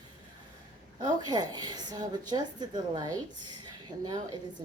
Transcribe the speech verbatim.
Okay, so I've adjusted the light, and now it is